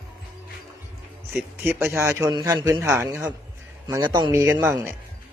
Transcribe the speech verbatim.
สิทธิประชาชนขั้นพื้นฐานครับมันก็ต้องมีกันบ้างเนี่ย